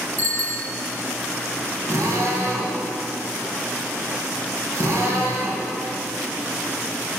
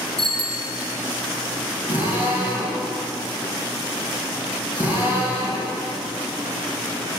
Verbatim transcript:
(no speech)